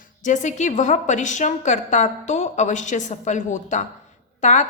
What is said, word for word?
जैसे कि वह परिश्रम करता तो अवश्य सफल होता। तात